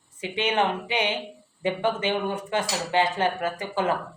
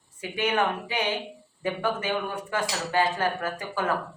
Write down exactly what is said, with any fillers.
సిటీలో ఉంటే దెబ్బకు దేవుడు గుర్తుకొస్తాడు బ్యాచిలర్ ప్రతి ఒక్కళ్ళకు.